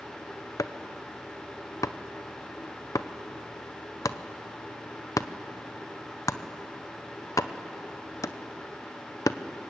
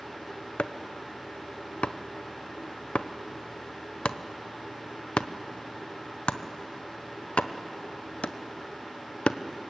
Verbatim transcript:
(no speech)